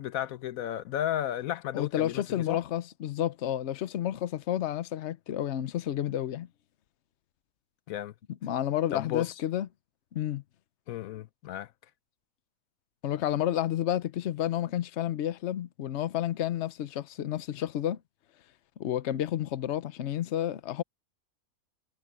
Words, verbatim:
بتاعته كده، ده اللي احمد داوود وانت كان لو شفت بيمثل فيه صح؟ الملخص بالظبط، اه لو شفت الملخص هتفوت على نفسك حاجات كتير قوي، يعني مسلسل جامد قوي يعني. جامد. مع على مر طب الاحداث بص. كده. امم م -م. معاك. اقول لك على مر الاحداث بقى تكتشف بقى ان هو ما كانش فعلا بيحلم، وان هو فعلا كان نفس الشخص نفس الشخص ده، وكان بياخد مخدرات عشان ينسى.